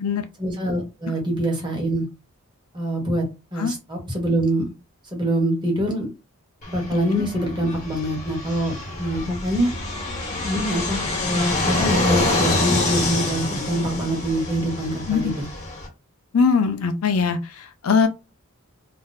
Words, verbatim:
Bener tuh. Semisal, eee, dibiasain, eee, buat, eee, Heeh. stop sebelum sebelum tidur bakalan ini sih berdampak banget. Nah kalau, mmm, Kakaknya gimana apa, eee, apa ya kalau kebiasaan tidur yang berdampak banget di kehidupan Kakak Mhm. gitu? Hmm, apa ya, eee